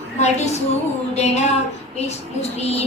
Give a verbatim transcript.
Madhusudana Vishnu Shri